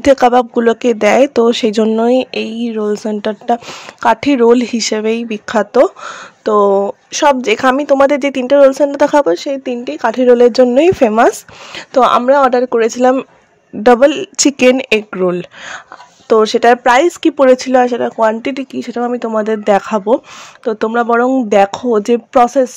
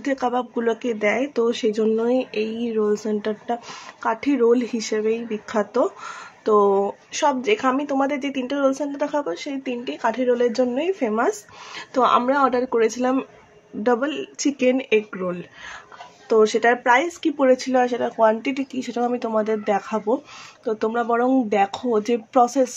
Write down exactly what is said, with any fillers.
কাবাবগুলোকে দেয়, তো সেই জন্যই এই রোল সেন্টারটা কাঠি রোল হিসেবেই বিখ্যাত। তো সব যে আমি তোমাদের যে তিনটে রোল সেন্টার দেখাবো সেই তিনটি কাঠি রোলের জন্যই ফেমাস। তো আমরা অর্ডার করেছিলাম ডাবল চিকেন এগ রোল। তো সেটার প্রাইস কি পড়েছিল আর সেটার কোয়ান্টিটি কি সেটাও আমি তোমাদের দেখাবো। তো তোমরা বরং দেখো যে প্রসেস